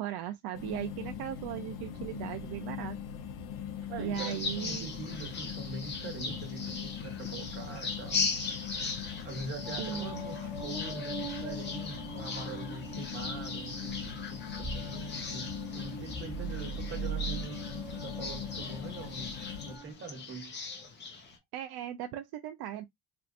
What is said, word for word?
decorar, sabe? E aí tem naquelas lojas de utilidade bem barato. É, e aí... Os são bem diferentes ali pra colocar e tal. Às vezes até até uma cor diferente, um amarelo meio queimado. Não tô entendendo, eu tô pegando aqui no tá falando que eu vou não. Vou tentar depois. É, dá pra você tentar. É